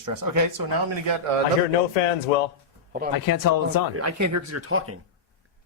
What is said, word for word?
stress. Okay, so now I'm going to get... Uh, I hear no fans, Will. Hold on. I can't tell what's on. I can't hear because you're talking.